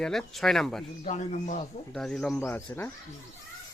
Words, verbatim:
ছয় নাম্বার, দাড়ি লম্বা আছে না?